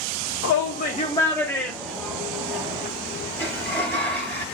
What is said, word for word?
of the humanities.